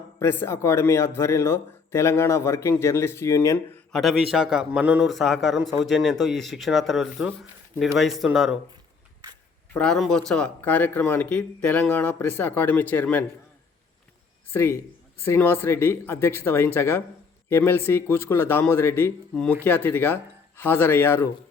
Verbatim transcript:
Press academy ఆధ్వర్యంలో Telangana working journalist union, అటవీ శాఖ, మన్ననూరు సహకారం సౌజన్యంతో ఈ శిక్షణా తరగతులు నిర్వహిస్తున్నారు. ప్రారంభోత్సవ కార్యక్రమానికి Telangana press academy chairman Shri Srinivas Reddy అధ్యక్షత వహించగా ఎమ్మెల్సీ కూచుకుల దామోదర్ రెడ్డి ముఖ్య అతిథిగా హాజరయ్యారు.